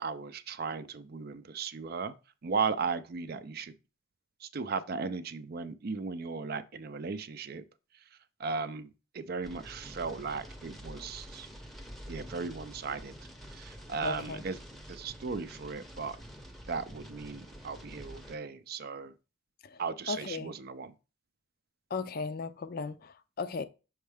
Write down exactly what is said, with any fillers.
I was trying to woo and pursue her. While I agree that you should still have that energy when, even when you're like in a relationship, um, it very much felt like it was, yeah, very one-sided. Um, mm-hmm. There's there's a story for it, but that would mean I'll be here all day. So I'll just say she Okay. wasn't the one. Okay, no problem. Okay.